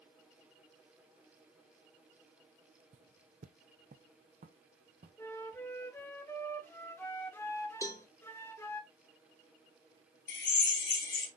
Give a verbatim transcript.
(no speech)